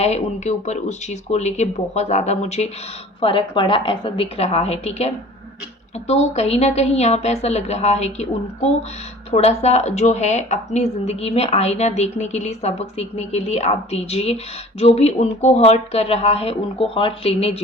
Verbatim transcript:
है उनके ऊपर उस चीज़ को लेके बहुत ज़्यादा मुझे फ़र्क पड़ा ऐसा दिख रहा है। ठीक है, तो कहीं ना कहीं यहाँ पे ऐसा लग रहा है कि उनको थोड़ा सा जो है अपनी ज़िंदगी में आईना देखने के लिए, सबक सीखने के लिए आप दीजिए। जो भी उनको हर्ट कर रहा है उनको हर्ट लेने